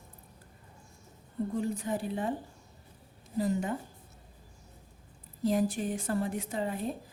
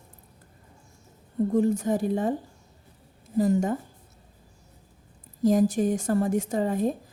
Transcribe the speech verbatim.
गुलझारीलाल नंदा यांचे समाधीस्थळ आहे.